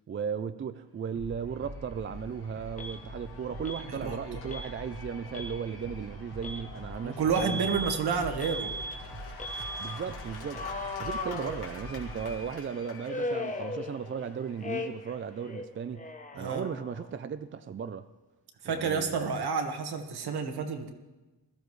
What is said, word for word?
والرابطر اللي عملوها واتحاد الكوره، كل واحد طالع برايه، كل واحد عايز يعمل فيها اللي هو اللي جامد اللي فيه زي انا عن كل واحد بيرمي المسؤوليه على غيره. بالظبط بالظبط. مفيش الكلام ده بره، يعني مثلا انت واحد بقى مثلا خمستاشر سنه بتفرج على الدوري الانجليزي، بتفرج على الدوري الاسباني، انا عمري ما شفت الحاجات دي بتحصل بره. فاكر يا اسطى الرائعه اللي حصلت السنه اللي فاتت